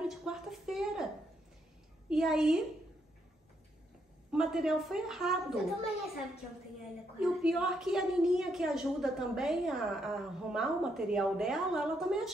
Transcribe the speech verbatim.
de quarta-feira. E aí, o material foi errado. Você também sabe que é o material da quarta-feira. E o pior é que a Nininha, que ajuda também a, a arrumar o material dela, ela também achou